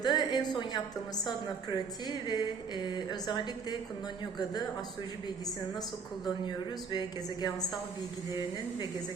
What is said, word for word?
En son yaptığımız sadhana pratiği ve e, özellikle Kundalini Yoga'da astroloji bilgisini nasıl kullanıyoruz ve gezegensel bilgilerinin ve gezegen